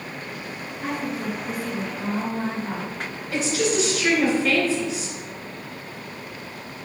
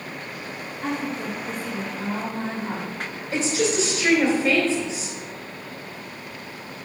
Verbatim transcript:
I think that this is all lined up. It's just a string of fancies.